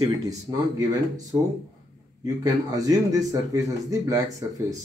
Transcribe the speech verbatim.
activities now given. So you can assume this surface as the black surface.